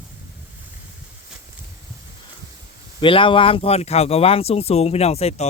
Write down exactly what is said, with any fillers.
เวลาวางพรเข่าก็วางสูงๆพี่น้องใส่ต่อ